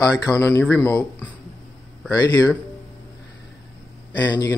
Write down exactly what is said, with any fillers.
icon on your remote right here, and you can